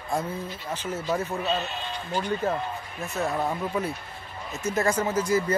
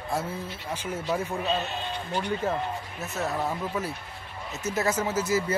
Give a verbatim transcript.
আমি আসলে বাড়ি ফোর আর মল্লিকা ঠিক আছে আর আম্রপালি এই তিনটা গাছের মধ্যে যে